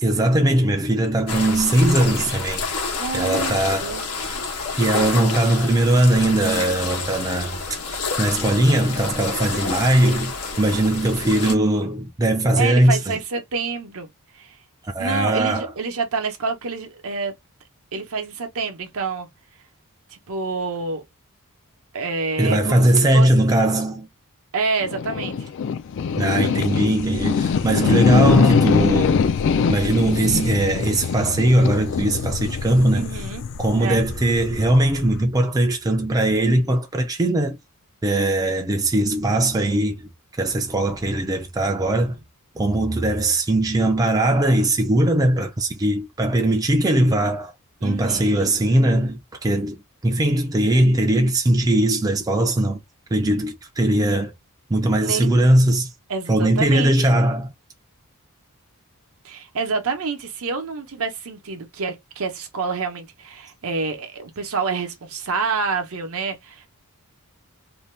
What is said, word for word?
Exatamente, minha filha tá com seis anos também. Ela tá. E ela não tá no primeiro ano ainda, ela tá na, na escolinha, por causa que ela faz em maio. Imagino que teu filho deve fazer É, ele faz antes, só em né? setembro. Não, ele, j- Ah, ele já tá na escola porque ele, é, ele faz em setembro. Então, tipo, ele é vai como fazer se sete no fosse. caso. É, exatamente. Ah, entendi, entendi. Mas que legal que tu. Imagino esse, é, esse passeio, agora tu esse passeio de campo, né? Uhum. Como É. deve ter realmente muito importante, tanto para ele quanto para ti, né? É, desse espaço aí, que essa escola que ele deve estar agora, como tu deve se sentir amparada e segura, né? Para conseguir, para permitir que ele vá num Uhum. passeio assim, né? Porque, enfim, tu ter, teria que sentir isso da escola, senão acredito que tu teria muito mais Nem, inseguranças, ou nem teria exatamente. deixado. Exatamente. Se eu não tivesse sentido que, é, que essa escola realmente é, o pessoal é responsável, né?